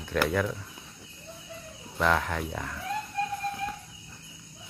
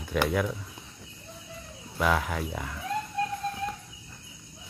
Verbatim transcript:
Grayer bahaya.